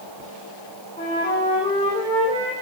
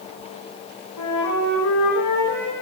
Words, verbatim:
(no speech)